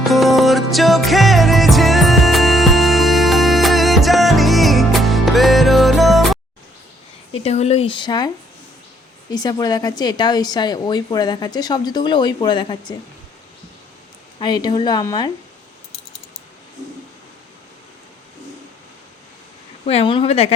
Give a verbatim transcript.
তোর চোখের জানি বেরোলো। এটা হলো ঈশার, ঈশা পরে দেখাচ্ছে, এটাও ঈশার ওই পরে দেখাচ্ছে, সব জুতোগুলো ওই পরে দেখাচ্ছে। আর এটা হলো আমার, ও এমনভাবে দেখা